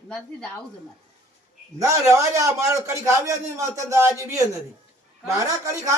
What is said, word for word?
નથી જાવું તમારે ના રવા જા મારે કડી ખાવી નથી મારે તને દાજી બી નથી મારા કડી